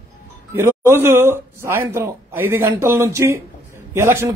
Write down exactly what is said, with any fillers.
ఈరోజు సాయంత్రం ఐదు గంటల నుంచి ఎలక్షన్